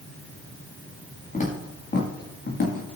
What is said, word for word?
(no speech)